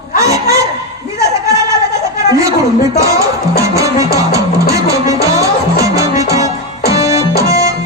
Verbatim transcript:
मी जसं करायला हवं तसं करा. इकडून मिटा, इकडून मिटा, इकडून मिटा.